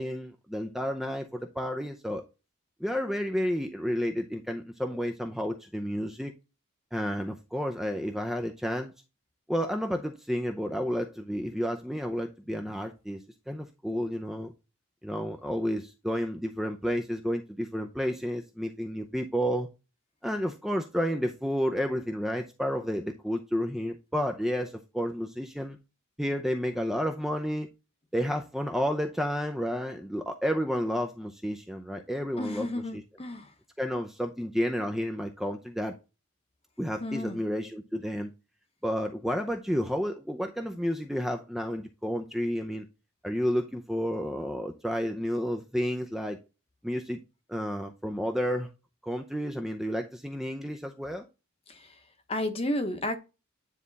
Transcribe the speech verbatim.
the entire night for the party. So we are very very related in, can, in some way somehow to the music. And of course, I, if I had a chance, well, I'm not a good singer, but I would like to be. If you ask me, I would like to be an artist. It's kind of cool, you know. You know, always going different places, going to different places, meeting new people, and of course trying the food, everything. Right, it's part of the, the culture here. But yes, of course, musician here they make a lot of money. They have fun all the time, right? Lo- Everyone loves musician, right? Everyone loves musician. It's kind of something general here in my country that we have this admiration to them. But what about you? How what kind of music do you have now in your country? I mean, are you looking for try new things like music uh, from other countries? I mean, do you like to sing in English as well? I do.